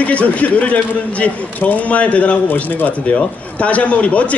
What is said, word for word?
어떻게 저렇게 노래 잘 부르는지 정말 대단하고 멋있는 것 같은데요. 다시 한번 우리 멋진